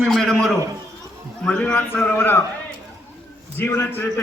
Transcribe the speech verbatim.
madam ಅವರು Manjunath sir ಅವರ ಜೀವನ ಚರಿತ್ರೆ